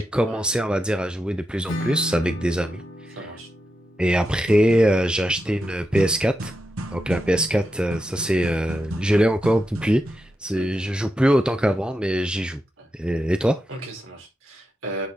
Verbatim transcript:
J'ai commencé, on va dire, à jouer de plus en plus avec des amis. Ça marche. Et après, euh, j'ai acheté une P S quatre. Donc la P S quatre, euh, ça c'est, euh, je l'ai encore depuis. C'est, je joue plus autant qu'avant, mais j'y joue. Et, et toi? Ok, ça marche. Euh,